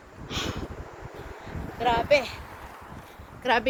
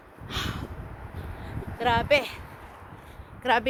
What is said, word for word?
Grabe. Grabe